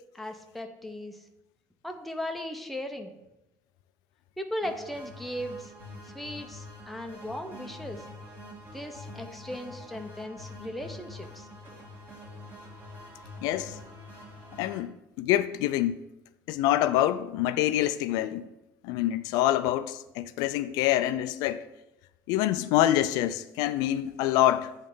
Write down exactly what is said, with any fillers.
aspect is of Diwali is sharing. People exchange gifts, sweets, and warm wishes. This exchange strengthens relationships. Yes, and gift giving is not about materialistic value. I mean, it's all about s- expressing care and respect. Even small gestures can mean a lot.